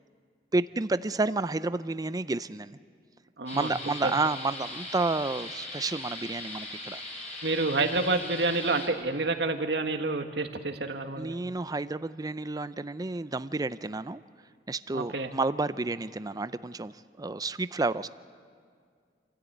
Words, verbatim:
పెట్టిన ప్రతిసారి మన హైదరాబాద్ బిర్యానీయే గెలిసిందండి. అమ్మో! మనద మనద సూపర్. ఆ! మనదంతా స్పెషల్ మన బిర్యానీ మనకిక్కడ. మీరు హైదరాబాద్ బిర్యానీలో అంటే ఎన్ని రకాల బిర్యానీలు టేస్ట్ చేశారు నార్మల్‌గా? నేను హైదరాబాద్ బిర్యానీలో అంటేనండి దమ్ బిర్యానీ తిన్నాను. Next okay. మలబార్ బిర్యానీ తిన్నాను. అంటే కొంచెం ఆహ్, స్వీట్ ఫ్లేవర్ వస్తది.